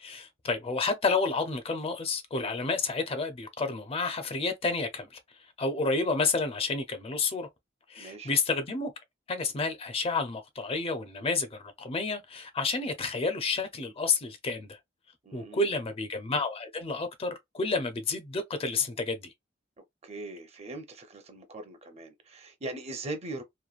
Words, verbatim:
طيب هو حتى لو العظم كان ناقص والعلماء ساعتها بقى بيقارنوا مع حفريات تانية كاملة أو قريبة مثلا عشان يكملوا الصورة. ماشي. بيستخدموا ك- حاجة اسمها الأشعة المقطعية والنماذج الرقمية عشان يتخيلوا الشكل الأصلي للكائن ده. إمم. وكل ما بيجمعوا أدلة أكتر كل ما بتزيد دقة الاستنتاجات دي. أوكي، فهمت فكرة المقارنة كمان. يعني إزاي بير